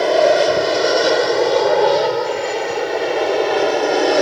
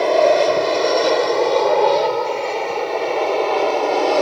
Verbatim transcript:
(no speech)